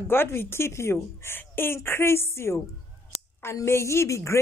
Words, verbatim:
God will keep you, increase you, and may ye be great.